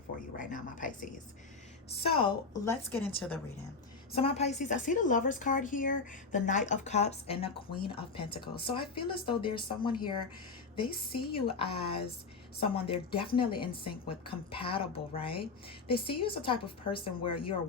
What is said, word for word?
for you right now, my Pisces. So let's get into the reading. So my Pisces, I see the Lovers card here, the Knight of Cups, and the Queen of Pentacles. So I feel as though there's someone here, they see you as someone they're definitely in sync with, compatible, right? They see you as a type of person where you're